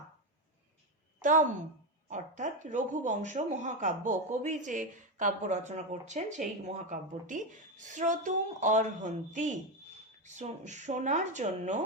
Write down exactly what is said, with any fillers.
তম অর্থাৎ রঘুবংশ মহাকাব্য, কবি যে কাব্য রচনা করছেন সেই মহাকাব্যটি শ্রোতুম অর্হন্তি, শোনার জন্য